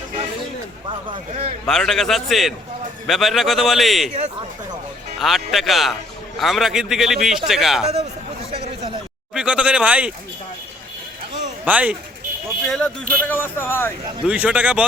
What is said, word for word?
বারো টাকা চাচ্ছেন, ব্যাপারীরা কত বলে? আট টাকা। আমরা কিনতে গেলি বিশ টাকা। কপি কত করে ভাই? ভাই কপি হলো দুইশো টাকা বস্তা ভাই। দুইশো টাকা।